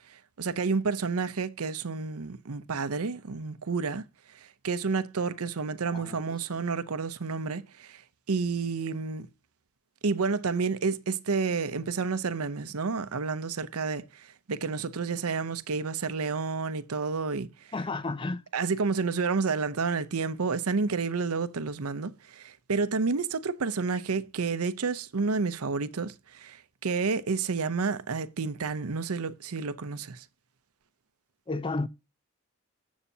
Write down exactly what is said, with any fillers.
O sea que hay un personaje que es un, un padre, un cura, que es un actor que en su momento era muy famoso, no recuerdo su nombre, y, y bueno, también es, este, empezaron a hacer memes, ¿no? Hablando acerca de, de que nosotros ya sabíamos que iba a ser León y todo, y así como si nos hubiéramos adelantado en el tiempo. Están increíbles, luego te los mando. Pero también está otro personaje que de hecho es uno de mis favoritos, que es, se llama eh, Tintán. No sé lo, si lo conoces. Están.